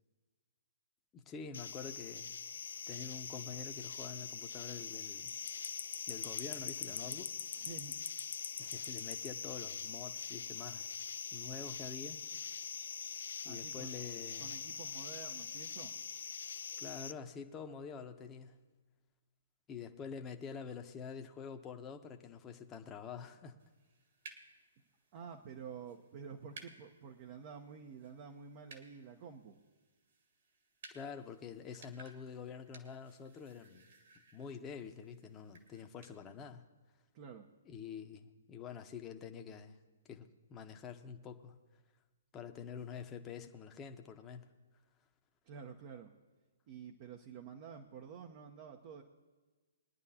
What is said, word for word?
Sí, me acuerdo que tenía un compañero que lo jugaba en la computadora del, del, del gobierno, ¿viste? La notebook. Sí. Y que se le metía todos los mods, ¿viste? Más nuevos que había. Y así después con, le... con equipos modernos y eso. Claro, así todo modiado lo tenía. Y después le metía la velocidad del juego por dos para que no fuese tan trabado. Ah, pero, pero ¿por qué? Porque le andaba muy, le andaba muy mal ahí la compu. Claro, porque esas notebooks de gobierno que nos daban a nosotros eran muy débiles, ¿viste? No tenían fuerza para nada. Claro. Y, y bueno, así que él tenía que, que manejarse un poco para tener unos F P S como la gente, por lo menos. Claro, claro. Y, pero si lo mandaban por dos, no andaba todo.